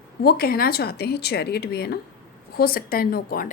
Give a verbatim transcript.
वो कहना चाहते हैं चैरियट भी है ना, हो सकता है नो कॉन्ट